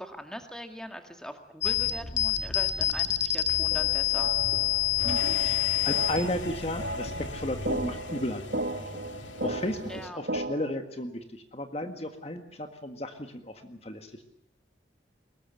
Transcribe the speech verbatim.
doch anders reagieren als jetzt auf Google-Bewertungen oder ist ein einheitlicher Ton dann besser? Ein einheitlicher, respektvoller Ton macht überall. Auf Facebook ja. ist oft schnelle Reaktion wichtig, aber bleiben Sie auf allen Plattformen sachlich und offen und verlässlich.